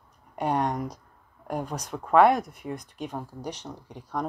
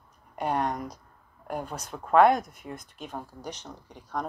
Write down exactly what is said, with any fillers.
and uh, was required of you is to give unconditionally.